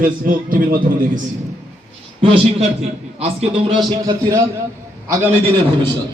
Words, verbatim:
Facebook টিভির মাধ্যমে দেখেছি। প্রিয় শিক্ষার্থী, আজকে তোমরা শিক্ষার্থীরা আগামী দিনের ভবিষ্যৎ।